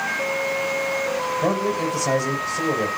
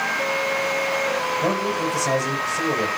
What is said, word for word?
Don't emphasize it, see you again.